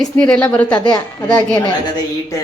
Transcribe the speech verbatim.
ಬಿಸಿನೀರೆಲ್ಲ ಬರುತ್ತೆ ಅದೇ ಅದಾಗೇನೆ